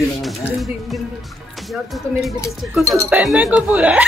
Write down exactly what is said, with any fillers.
यार तू तो मेरी लिपस्टिक को पहनने को पूरा है।